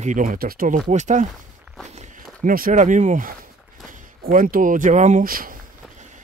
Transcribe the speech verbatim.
kilómetros, todo cuesta. No sé ahora mismo cuánto llevamos,